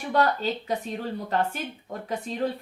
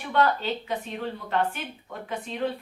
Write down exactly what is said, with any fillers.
शुबा एक कसीरुल मुतासिद और कसीरुल